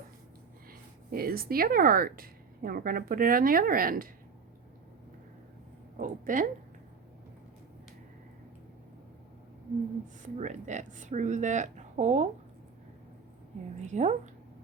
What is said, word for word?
is the other heart, and we're going to put it on the other end. Open. Thread that through that hole. There we go.